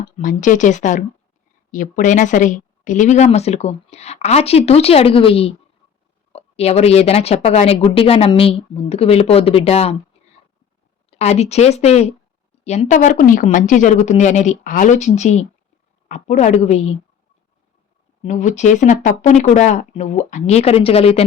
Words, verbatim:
మంచే చేస్తారు. ఎప్పుడైనా సరే తెలివిగా మసులుకో, ఆచితూచి అడుగు వెయ్యి. ఎవరు ఏదైనా చెప్పగానే గుడ్డిగా నమ్మి ముందుకు వెళ్ళిపోవద్దు బిడ్డా. అది చేస్తే ఎంతవరకు నీకు మంచి జరుగుతుంది అనేది ఆలోచించి అప్పుడు అడుగు వెయ్యి. నువ్వు చేసిన తప్పుని కూడా నువ్వు అంగీకరించగలిగితే